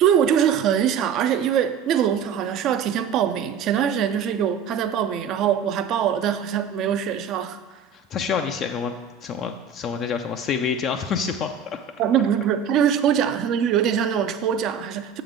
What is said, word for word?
所以我就是很想，而且因为那个农场好像需要提前报名，前段时间就是有他在报名，然后我还报了，但好像没有选上。它需要你写什么什么什么那叫什么 C V 这样东西吗？啊，那不是不是，他就是抽奖，他们就有点像那种抽奖，还是就